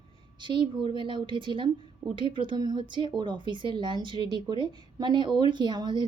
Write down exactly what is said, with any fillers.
সেই ভোরবেলা উঠেছিলাম, উঠে প্রথমে হচ্ছে ওর অফিসের লাঞ্চ রেডি করে, মানে ওর কি আমাদের